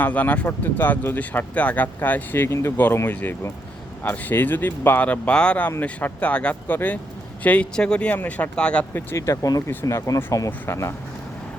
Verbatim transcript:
না জানা সত্ত্বে তার যদি স্বার্থে আঘাত খায় সে কিন্তু গরম হয়ে যাইব। আর সেই যদি বারবার আপনি স্বার্থে আঘাত করে, সেই ইচ্ছা করি আপনি স্বার্থে আঘাত করছে, এটা কোনো কিছু না, কোনো সমস্যা না।